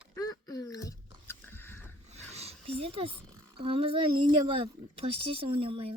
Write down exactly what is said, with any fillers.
Bize de Ramazan yine var. Taşçıysa oynamayı.